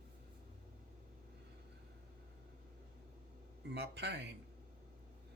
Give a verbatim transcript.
My pain